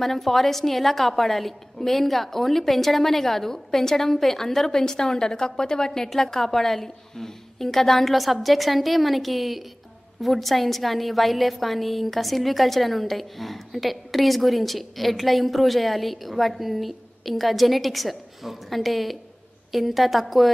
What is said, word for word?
మనం ఫారెస్ట్ని ఎలా కాపాడాలి, మెయిన్గా ఓన్లీ పెంచడం అనే కాదు, పెంచడం అందరూ పెంచుతూ ఉంటారు, కాకపోతే వాటిని ఎట్లా కాపాడాలి. ఇంకా దాంట్లో సబ్జెక్ట్స్ అంటే మనకి వుడ్ సైన్స్ కానీ, వైల్డ్ లైఫ్ కానీ, ఇంకా సిల్వికల్చర్ అని ఉంటాయి, అంటే ట్రీస్ గురించి ఎట్లా ఇంప్రూవ్ చేయాలి వాటిని, ఇంకా జెనెటిక్స్ అంటే ఎంత తక్కువ